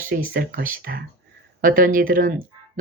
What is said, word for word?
수 있을 것이다. 어떤 이들은